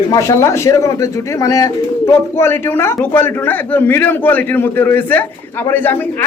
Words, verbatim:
মাশাআল্লাহ সেরকম একটা জুটি, মানে টপ কোয়ালিটিও না লো কোয়ালিটিও না, একদম মিডিয়াম কোয়ালিটির মধ্যে রয়েছে। আবার এই যে আমি